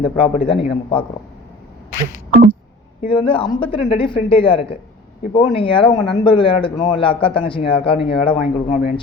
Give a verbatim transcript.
இந்த ப்ராப்பர்ட்டி தான் இன்றைக்கி நம்ம பார்க்குறோம். இது வந்து ஐம்பத்தி ரெண்டு அடி ஃப்ரண்டேஜாக இருக்குது. இப்போது நீங்கள் யாராவது உங்கள் நண்பர்கள் யாராவது எடுக்கணும், இல்லை அக்கா தங்கச்சிங்க யாருக்கா நீங்கள் இடம் வாங்கி கொடுக்கணும் அப்படின்னு